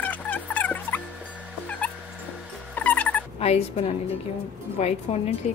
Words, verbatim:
Eyes बनाने लगी हूँ। White fondant